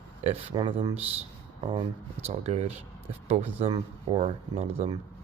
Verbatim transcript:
If one of them's on, it's all good. If both of them or none of them